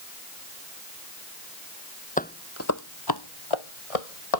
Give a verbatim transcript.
(no speech)